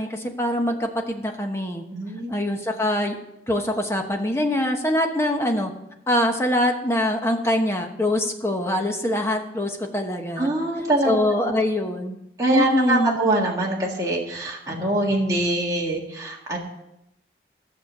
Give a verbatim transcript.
Kasi parang magkapatid na kami. Hmm. Ayun, saka close ako sa pamilya niya, sa lahat ng ano, ah, sa lahat ng angkan niya close ko, halos lahat close ko talaga. Ah, talaga. So, ayun. Kaya Mm. nakakatuwa naman kasi ano, hindi an